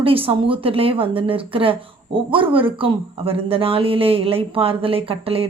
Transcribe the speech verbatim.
அவருடைய சமூகத்திலே வந்து நிற்கிற ஒவ்வொருவருக்கும் அவர் இந்த நாளிலே இளைப்பாறுதலை கட்டளை